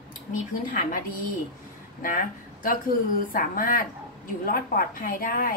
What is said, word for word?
มีพื้นฐานมาดีนะก็คือสามารถอยู่รอดปลอดภัยได้